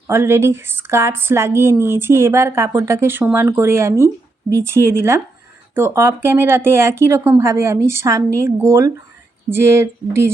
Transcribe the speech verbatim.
Already skirts লাগিয়ে নিয়েছি। এবার কাপড়টাকে সমান করে আমি বিছিয়ে দিলাম। তো অফ ক্যামেরাতে একই রকমভাবে আমি সামনে গোল যে ডিজাইন